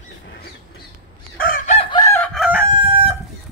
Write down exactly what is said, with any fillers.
(no speech)